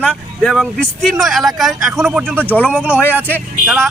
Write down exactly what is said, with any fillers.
না এবং বিস্তীর্ণ এলাকায় এখনো পর্যন্ত জলমগ্ন হয়ে আছে। যারা